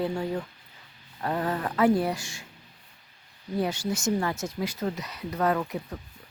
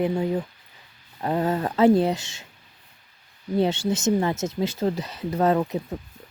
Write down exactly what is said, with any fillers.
е, а Неж, Неж на сімнадцять. Ми ж тут два роки